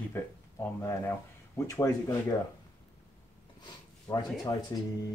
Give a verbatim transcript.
keep it on there now. Which way is it going to go? Righty-tighty.